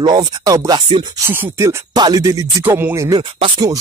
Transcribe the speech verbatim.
love, embrasser, chouchouter, parler de lui, dire comme on aime, parce que